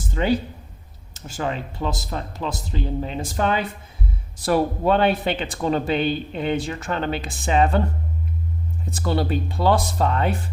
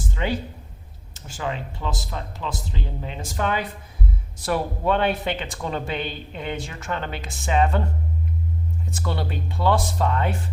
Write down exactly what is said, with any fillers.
three, or sorry, plus, five, plus three and minus five. So what I think it's going to be is you're trying to make a seven. It's going to be plus five